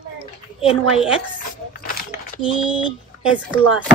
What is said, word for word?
N Y X. He has gloss.